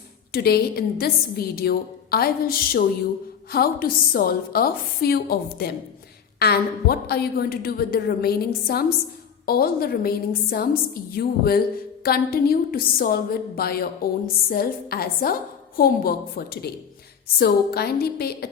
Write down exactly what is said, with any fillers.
Today in this video, I will show you how to solve a few of them. And what are you going to do with the remaining sums? All the remaining sums you will continue to solve it by your own self as a homework for today. So kindly pay